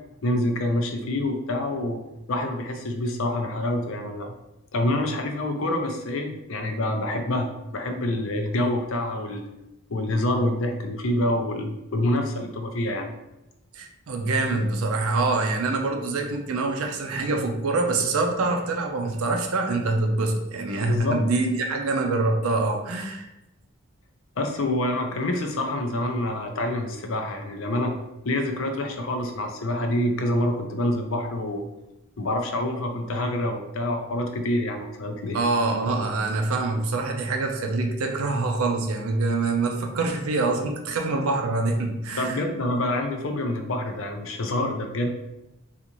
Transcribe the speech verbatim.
ننزل كده نمشّي فيه وبتاع، والواحد ما بيحسّش بيه الصراحة بحلاوته يعني ده. رغم إن أنا مش حريف أوي كورة، بس إيه، يعني ب باحبها، باحب ال الجو بتاعها وال والهزار والضحك اللي فيه بقى وال والمنافسة اللي بتبقى فيها يعني. آه، جامد بصراحة. اه يعني انا برضو زيك، ممكن اه مش احسن حاجة في الكورة، بس سواء بتعرف تلعب او ما بتعرفش تلعب انت هتتبسط يعني. بالضبط. دي دي حاجة انا جربتها اه. بس وأنا كان نفسي الصراحة من زمان أتعلم السباحة يعني، للأمانة ليّا ذكريات وحشة خالص مع السباحة دي، كذا مرّة كنت بانزل بحر وما باعرفش أعوم، فكنت هاغرق وبتاع وحوارات كتير يعني حصلت لي. اه اه انا فاهمك بصراحة، دي حاجة تخليك تكرهها خالص يعني، ما, ما تفكرش فيها اصلا، ممكن تخاف من البحر بعدين. ده بجد أنا بقى عندي فوبيا من البحر ده يعني، مش هزار ده بجد.